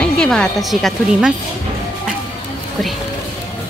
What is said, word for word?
はい、では私が取ります。あ、これ